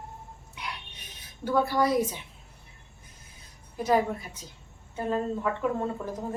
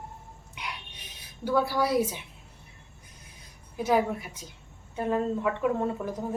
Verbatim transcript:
দুবার খাওয়া হয়ে গেছে, এটা একবার খাচ্ছি। তাহলে হট করে মনে পড়লো তোমাদের